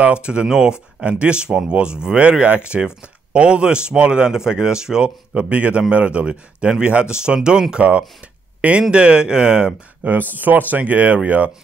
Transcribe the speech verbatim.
south to the north, and this one was very active, although smaller than the Fagradesfjall, but bigger than Meradali. Then we had the Sundunka in the uh, uh, Svartsengi area,